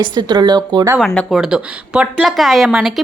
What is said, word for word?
పరిస్థితుల్లో కూడా వండకూడదు. పొట్లకాయ మనకి